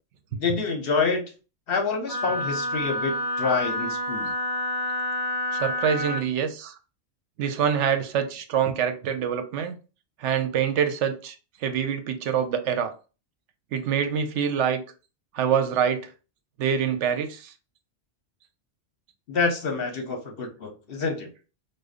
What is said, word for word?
Did you enjoy it? I've always found history a bit dry in school. Surprisingly, yes. This one had such strong character development and painted such a vivid picture of the era. It made me feel like I was right there in Paris. That's the magic of a good book, isn't it?